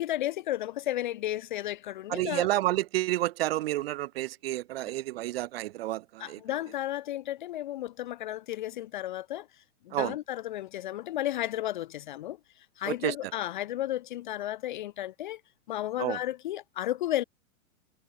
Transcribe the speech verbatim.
మిగతా డేస్ ఇక్కడున్నాం. ఒక seven, eight days ఏదో ఇక్కడుండి మరి ఇక ఎలా మళ్ళీ తిరిగొచ్చారు మీరున్నటువంటి ప్లేస్‌కి ఎక్కడ ఏది వైజాగా? హైదరాబాద్‌కా? ఆహ్, దాని ఎక్కడికి? తర్వాతేంటంటే మేము మొత్తం అక్కడంతా తిరిగేసిన తర్వాత, అవును. దాని తర్వాత మేం చేసామంటే మళ్ళీ హైదరాబాద్ వచ్చేసాము. హైదరాబా వచ్చేసారు. ఆ! హైదరాబాద్ వచ్చిన తర్వాత ఏంటంటే, మా అమ్మమ్మ అవును. గారికి అరకు వెళ్